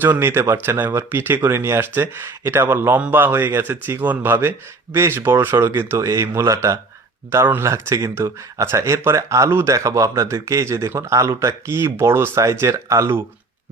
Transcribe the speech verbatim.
ওজন নিতে পারছে না, এবার পিঠে করে নিয়ে আসছে। এটা আবার লম্বা হয়ে গেছে চিকনভাবে, বেশ বড় সড়ো কিন্তু এই মূলাটা, দারুণ লাগছে কিন্তু। আচ্ছা, এরপরে আলু দেখাবো আপনাদেরকে। এই যে দেখুন আলুটা কি বড় সাইজের আলু,